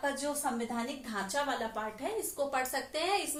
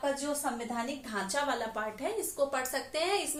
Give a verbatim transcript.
का जो संवैधानिक ढांचा वाला पार्ट है इसको पढ़ सकते हैं। इसमें